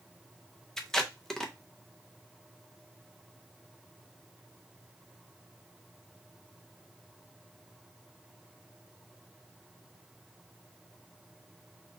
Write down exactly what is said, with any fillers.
(no speech)